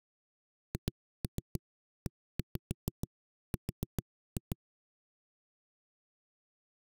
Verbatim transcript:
(no speech)